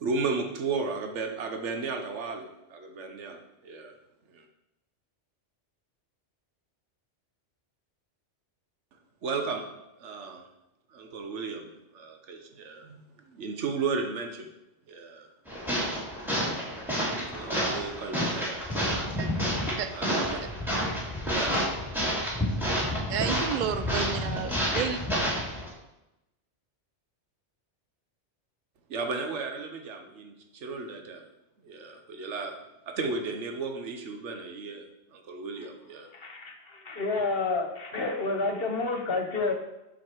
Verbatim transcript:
Rume muktuor aga ben aga benial tawali aga benial yeah. Welcome, uh, Uncle William. Uh, in Chulo mentioned. Yeah, but anyway, I really jam in Chirol data. Yeah, but I think with the networking issue, Ben, Uncle William. Yeah. Yeah, well, that's the most culture.